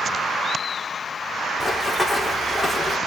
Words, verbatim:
(no speech)